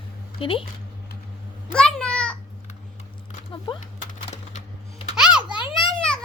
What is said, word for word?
ini apa?